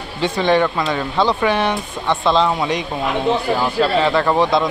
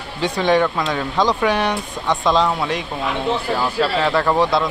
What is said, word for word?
বিসমিল্লাহির রহমানির রহিম। Hello friends, আসসালামু আলাইকুম। আজকে আপনারা দেখাবো দারুণ